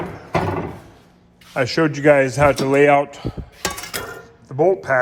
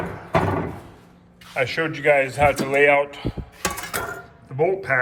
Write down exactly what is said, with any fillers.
I showed you guys how to lay out the bolt pack.